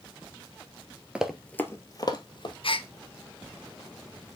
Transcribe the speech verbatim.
(no speech)